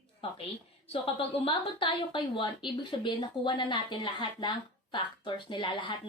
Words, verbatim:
Okay? So, kapag umabot tayo kay one, ibig sabihin nakuha na natin lahat ng factors nila, lahat